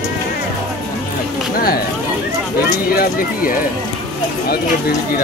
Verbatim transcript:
Baby giraffe देखी है? आज वो बेबी जिराफ